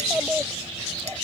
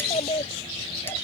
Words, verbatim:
Ready.